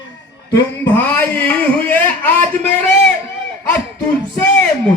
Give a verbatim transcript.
तुम भाई हुए आज मेरे, अब तुमसे